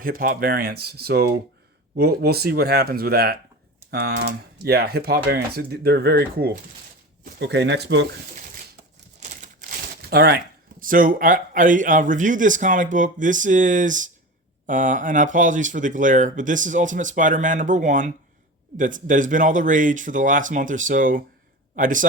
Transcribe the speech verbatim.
hip hop variants. So we'll we'll see what happens with that. Um, yeah, hip hop variants. They're very cool. Okay, next book. All right. So I I uh, reviewed this comic book. This is uh, and apologies for the glare, but this is Ultimate Spider-Man number one. That's that has been all the rage for the last month or so. I decided.